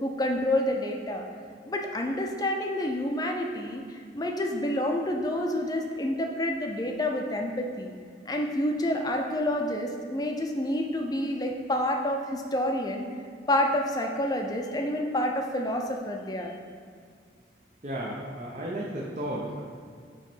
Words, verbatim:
who control the data. But understanding the humanity might just belong to those who just interpret the data with empathy. And future archaeologists may just need to be like part of historian, part of psychologist, and even part of philosopher there. Yeah, uh, I like the thought